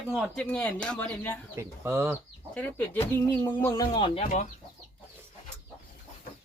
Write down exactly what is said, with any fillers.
งอนเจ็บแง่เนี่ยบ่เด็ดเนี่ยเป็ดเปอร์จะได้เป็ดจะนิ่งๆมึงๆนะงอนเนี่ยบ่